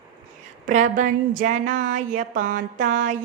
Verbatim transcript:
பிரபஞ்சனாய பாந்தாய